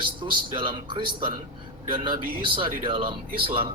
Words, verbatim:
Kristus dalam Kristen dan Nabi Isa di dalam Islam